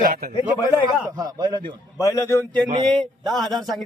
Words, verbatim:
बैल आहे का बैल देऊन बैल देऊन त्यांनी दहा हजार सांगितले.